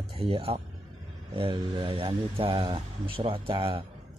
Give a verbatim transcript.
تهيئة يعني تاع مشروع تاع